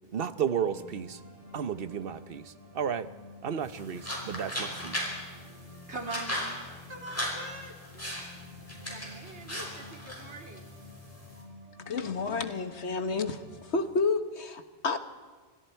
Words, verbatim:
not the world's peace. I'm gonna give you my peace. All right, I'm not Sharice, but that's my peace. Come on. Good morning, family. Woo-hoo. I,